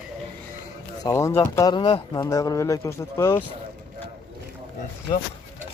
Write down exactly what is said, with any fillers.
Salon jaqlarini qanday qilib ko'rsatib qo'yamiz? Besiz yo'q.